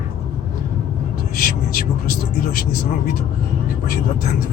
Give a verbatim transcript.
To jest śmieci, po prostu ilość niesamowita. Chyba się da tędy